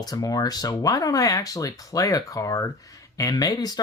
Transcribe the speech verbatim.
Baltimore, so why don't I actually play a card and maybe start